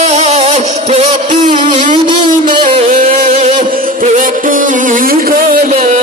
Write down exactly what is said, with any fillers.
প্রতিদিনে প্রতি